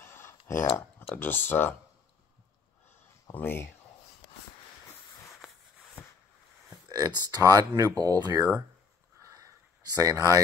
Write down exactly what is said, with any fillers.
Yeah, I just, uh, let me, it's Todd Newbold here, saying hi